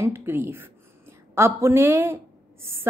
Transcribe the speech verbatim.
Grief. अपने